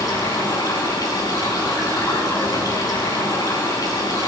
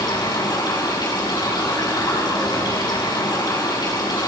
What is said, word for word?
(no speech)